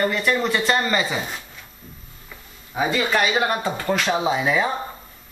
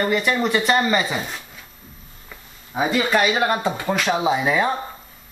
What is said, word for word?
متتامة. هذه القاعدة اللي غنطبقوا ان شاء الله هنايا.